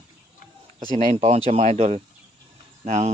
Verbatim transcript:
Kasi nine pounds siya mga idol ng